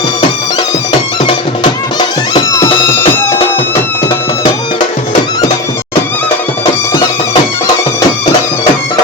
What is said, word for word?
(no speech)